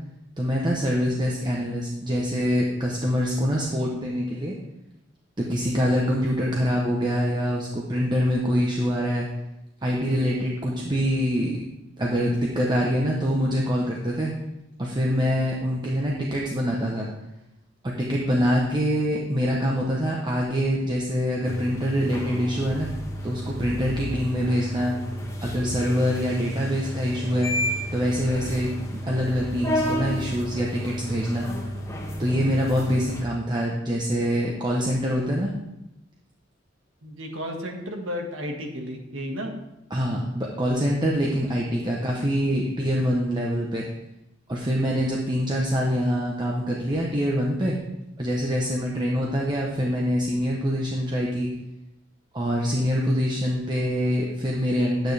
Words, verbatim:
तो मैं था सर्विस डेस्क एनालिस्ट, जैसे कस्टमर्स को ना सपोर्ट देने के लिए। तो किसी का अगर कंप्यूटर ख़राब हो गया या उसको प्रिंटर में कोई इशू आ रहा है, आईटी रिलेटेड कुछ भी अगर दिक्कत आ रही है ना, तो वो मुझे कॉल करते थे। और फिर मैं उनके लिए ना टिकट्स बनाता था। और टिकट बना के मेरा काम होता था आगे, जैसे अगर प्रिंटर रिलेटेड इशू है ना, तो उसको प्रिंटर की टीम में भेजना। अगर सर्वर या डेटाबेस का इशू है तो वैसे वैसे अलग अलग टीम्स को ना इश्यूज़ या टिकट्स भेजना। तो ये मेरा बहुत बेसिक काम था, जैसे कॉल सेंटर होता है ना। जी, कॉल सेंटर बट आईटी के लिए यही ना। हाँ, कॉल सेंटर लेकिन आईटी का काफ़ी टीयर वन लेवल पे। और फिर मैंने जब तीन चार साल यहाँ काम कर लिया टीयर वन पे, और जैसे जैसे मैं ट्रेन होता गया फिर मैंने सीनियर पोजीशन ट्राई की। और सीनियर पोजीशन पे फिर मेरे अंडर